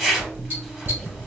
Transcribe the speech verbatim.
(no speech)